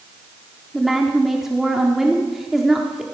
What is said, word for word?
The man who makes war on women is not fit